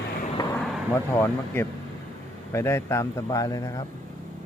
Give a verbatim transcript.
มาถอนมาเก็บไปได้ตามสบายเลยนะครับ